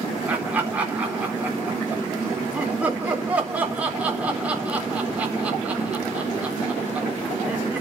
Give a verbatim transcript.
(no speech)